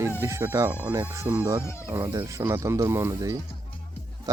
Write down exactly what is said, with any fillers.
এই দৃশ্যটা অনেক সুন্দর আমাদের সনাতন ধর্ম অনুযায়ী।